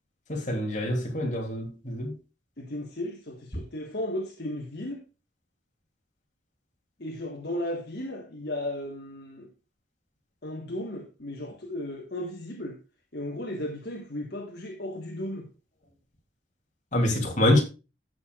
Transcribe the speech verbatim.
Ça, ça ne me dit rien. C'est quoi Under the... the- C'était une série qui sortait sur T F un. En mode, c'était une ville. Et genre, dans la ville, il y a euh, un dôme, mais genre euh, invisible. Et en gros, les habitants, ils pouvaient pas bouger hors du dôme. Ah, mais c'est Truman.